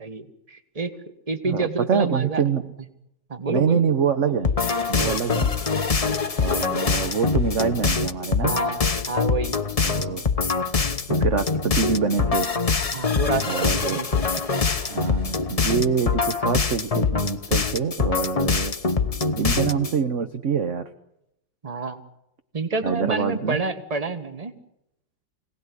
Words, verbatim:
सही है। एक एपीजे हाँ, अब्दुल पता है कलाम आजा मुमकिन। हाँ, बोलो नहीं नहीं बोलो। नहीं, वो अलग है, वो अलग है। अ, वो तो मिसाइल मैन थे हमारे ना। हाँ हाँ वही। तो उसके राष्ट्रपति भी बने थे। हाँ वो राष्ट्रपति और बने थे। हाँ, ये जो फर्स्ट एजुकेशन मिनिस्टर थे, और इनके नाम से यूनिवर्सिटी है यार, हाँ इनका तो मैं बारे में हैदराबाद में। पढ़ा है पढ़ा है मैंने।